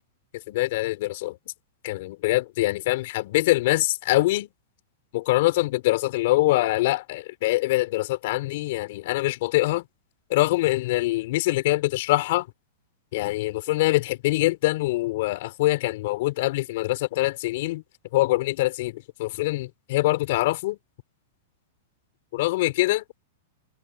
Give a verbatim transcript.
كانت في بداية إعدادي الدراسات. كان بجد يعني فاهم، حبيت الماس قوي مقارنة بالدراسات، اللي هو لا، ابعد ابعد الدراسات عني، يعني أنا مش بطيقها. رغم إن الميس اللي كانت بتشرحها يعني المفروض إنها بتحبني جدا، وأخويا كان موجود قبلي في المدرسة بثلاث سنين، هو أكبر مني بثلاث سنين، فالمفروض إن هي برضو تعرفه. ورغم كده